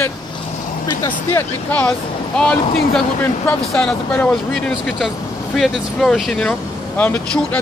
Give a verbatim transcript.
bitter state because all the things that we've been prophesying as the brother was reading the scriptures, faith is flourishing, you know. Um, the truth that